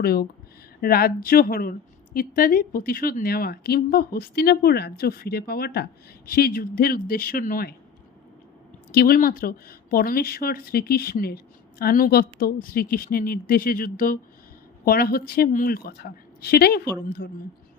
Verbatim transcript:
প্রয়োগ, রাজ্যহরণ ইত্যাদির প্রতিশোধ নেওয়া কিংবা হস্তিনাপুর রাজ্য ফিরে পাওয়াটা সেই যুদ্ধের উদ্দেশ্য নয়। কেবলমাত্র পরমেশ্বর শ্রীকৃষ্ণের আনুগত্য, শ্রীকৃষ্ণের নির্দেশে যুদ্ধ করা হচ্ছে মূল কথা, সেটাই পরম ধর্ম।